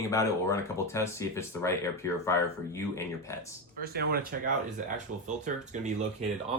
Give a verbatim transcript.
about it. We'll run a couple tests, see if it's the right air purifier for you and your pets. First thing I want to check out is the actual filter. It's going to be located on